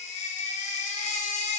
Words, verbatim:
(no speech)